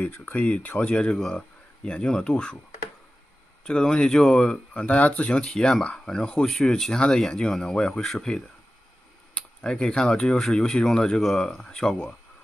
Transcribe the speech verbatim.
位置，可以调节这个眼镜的度数。这个东西就嗯大家自行体验吧，反正后续其他的眼镜呢我也会适配的。哎，可以看到这就是游戏中的这个效果。